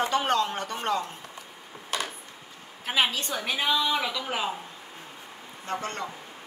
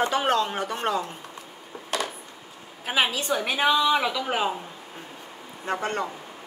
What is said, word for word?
เราต้องลองเราต้องลองขนาดนี้สวยไหมเนาะเราต้องลองเราก็ลอง